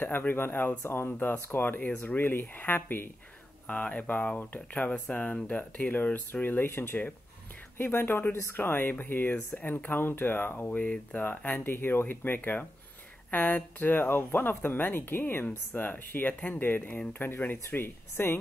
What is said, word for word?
everyone else on the squad is really happy uh, about Travis and uh, Taylor's relationship. He went on to describe his encounter with the uh, anti-hero hitmaker at uh, one of the many games uh, she attended in twenty twenty-three, saying,